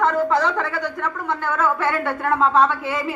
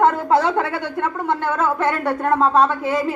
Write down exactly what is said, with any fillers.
పదో తరగతి వచ్చినప్పుడు మొన్న ఎవరో పేరెంట్ వచ్చినాడు, మా పాపకి ఏమి